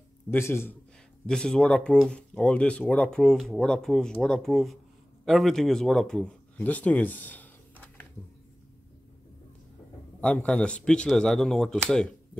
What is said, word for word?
This is this is waterproof. All this waterproof, waterproof, waterproof. Everything is waterproof. This thing is, I'm kind of speechless. I don't know what to say.